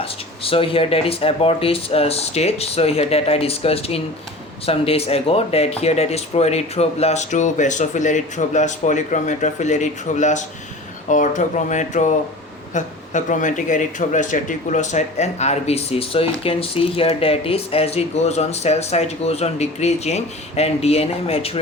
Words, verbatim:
So here that is about this uh, stage. So here that I discussed in some days ago, that here that is proerythroblast to basophil erythroblast, polychromatophil erythroblast, orthochromato chromatic erythroblast, reticulocyte, and R B C. So you can see here that is as it goes on, cell size goes on decreasing and D N A maturation